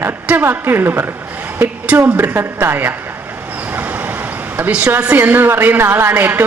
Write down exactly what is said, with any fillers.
ഒറ്റ വാക്കേ ഉള്ളൂ പറയും. ഏറ്റവും ബൃഹത്തായ വിശ്വാസി എന്ന് പറയുന്ന ആളാണ് ഏറ്റവും